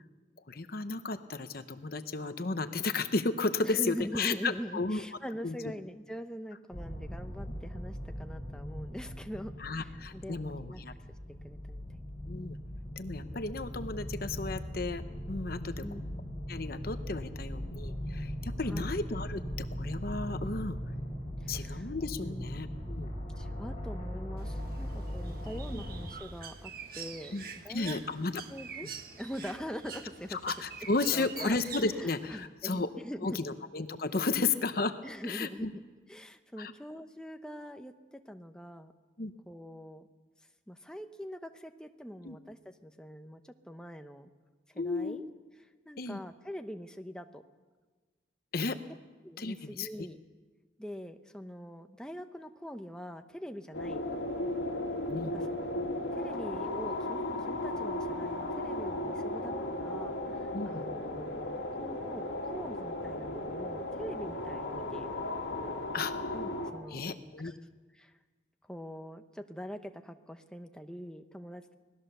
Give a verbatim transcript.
これがなかったら、じゃあ友達はどうなってたかっていうことですよね。なんかこう、うん、もっあの、すごいね、上手な子なんで頑張って話したかなとは思うんですけど、あ、でもリでも、やラックスしてくれたみたいで。うん、でもやっぱりね、お友達がそうやって、うん、後でこうん。う、ありがとうって言われたように、やっぱりはい。ないとあるってこれは、うん、違うんでしょうね。うん。違うと思います。なんかこう似たような話があって、大学ねえ、あ、まだ。中でまだすいません、教授、これそうですね。そう、講義の場面とかどうですか？その教授が言ってたのが、うん。こう、すま、最近の学生って言っても、もううん。私たちの世代の、ま、ちょっと前のう世代、ーん。なんええ。かテレビ見過ぎだと。え？テレビテレビ見過見過ぎ？ぎ、で、その大学の講義はテレビじゃないうん。なんかその、テレビを君君たちの世代はテレビを見過ぎだから、あうん。の、この講義みたいなものをテレビみたいに見ていると。なんかそあ、の、え？うん。こう、ちょっとだらけた格好してみたり、友達